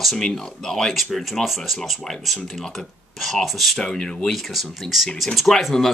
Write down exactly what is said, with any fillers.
I mean, that I experienced when I first lost weight was something like a half a stone in a week or something silly. So it's great from a